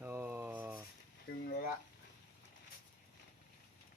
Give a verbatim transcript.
โอ้ถึงเลยละ